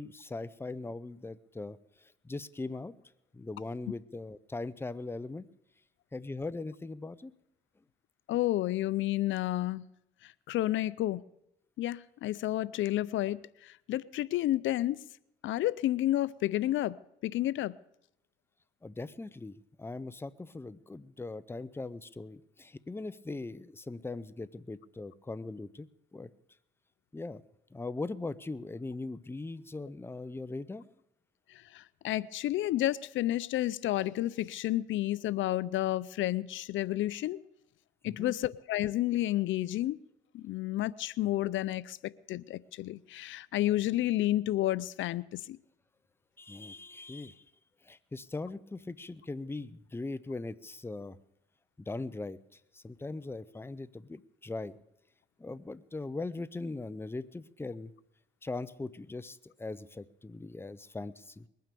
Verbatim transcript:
sci-fi novel that uh, just came out, the one with the time travel element. Have you heard anything about it? Oh, you mean uh, Chrono Echo? Yeah, I saw a trailer for it. Looked pretty intense. Are you thinking of picking it up? Picking it up? Uh, definitely. I am a sucker for a good uh, time travel story, even if they sometimes get a bit uh, convoluted. But yeah, uh, what about you? Any new reads on uh, your radar? Actually, I just finished a historical fiction piece about the French Revolution. It was Hmm. surprisingly engaging, much more than I expected, actually. I usually lean towards fantasy. Okay. Historical fiction can be great when it's uh, done right. Sometimes I find it a bit dry, uh, but a well written uh, narrative can transport you just as effectively as fantasy.